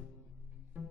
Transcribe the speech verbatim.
(no speech)